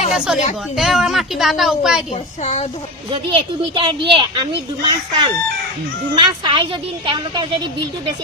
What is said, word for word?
চলিব তেওঁ আমাক কিবা এটা উপায় দিয়ে যদি এইটো মিটাৰ দিয়ে আমি দুমাহ চাম দুমাহ চাই যদি তেওঁলোকে যদি বিলটো বেছি